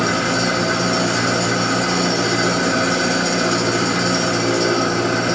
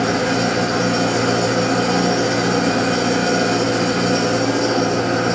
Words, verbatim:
(no speech)